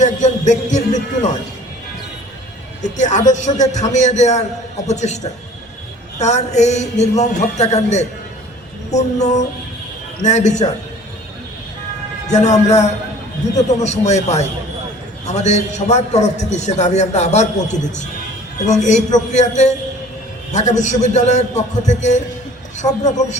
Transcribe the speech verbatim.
একজন ব্যক্তির মৃত্যু নয়, একটি আদর্শকে থামিয়ে দেওয়ার অপচেষ্টা। তার এই নির্মম হত্যাকাণ্ডে পূর্ণ ন্যায় বিচার যেন আমরা দ্রুততম সময়ে পাই, আমাদের সবার তরফ থেকে সে দাবি আমরা আবার পৌঁছে দিচ্ছি। এবং এই প্রক্রিয়াতে ঢাকা বিশ্ববিদ্যালয়ের পক্ষ থেকে সব রকম